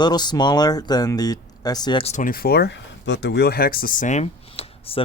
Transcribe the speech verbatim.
A little smaller than the S C X twenty-four, but the wheel heck's the same.